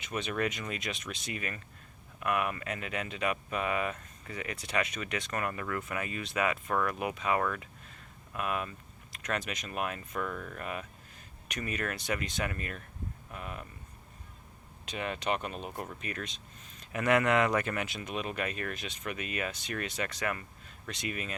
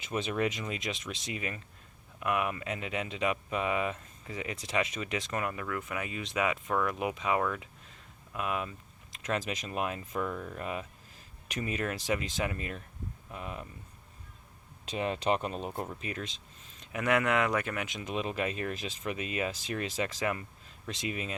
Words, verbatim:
was originally just receiving, um, and it ended up, because uh, it's attached to a disc going on the roof, and I used that for a low-powered um, transmission line for uh, two meter and seventy centimeter um, to uh, talk on the local repeaters. And then, uh, like I mentioned, the little guy here is just for the uh, Sirius X M receiving